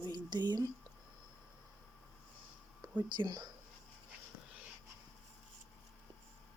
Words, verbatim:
Вийдемо. Потім